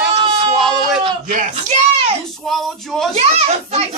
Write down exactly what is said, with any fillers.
Swallow it. Yes. Yes. You swallowed yours. Yes. I